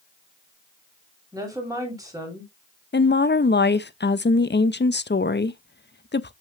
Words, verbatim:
Never mind, son. In modern life, as in the ancient story, the